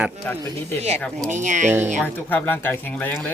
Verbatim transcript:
จากตัวนี้เด็ดครับผมขอให้สุขภาพร่างกายแข็งแรงเลย